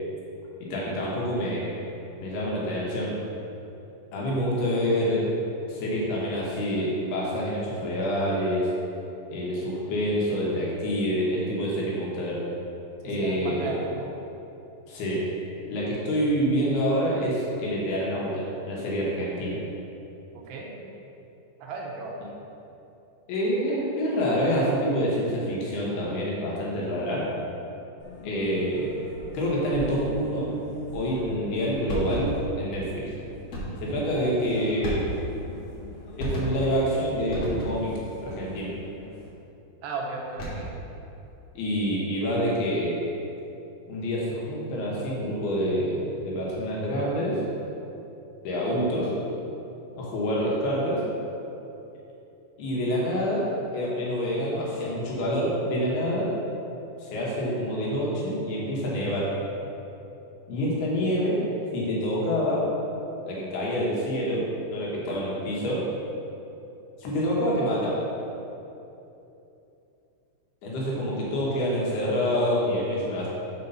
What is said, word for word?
y, ta- y tampoco me, me llama la atención. A mí me gusta ver series también así basadas en hechos reales, eh, de suspenso, detective, ese tipo de series me gusta ver. O sea, más Eh, realista. sí, la que estoy viendo ahora es El Eternauta, una serie argentina. Ok. Ajá, ¿y de qué va? Eh, es, es rara, es así tipo de ciencia ficción también, es bastante rara. Eh, Creo que está en el top uno hoy mundial, global, en Netflix. Se trata de que es un live action de un cómic argentino. Ah, ok, ok, ok. Y, y va de que un día se juntan así un grupo de, de personas grandes, de adultos, a jugar a las cartas. Y de la nada, era pleno verano, hacía mucho calor. De la nada se hace como de noche y empieza a nevar. Y esta nieve, si te tocaba, la que caía del cielo, no la que estaba en el piso, si te tocaba te mataba. Entonces como que todos quedan encerrados y empiezan a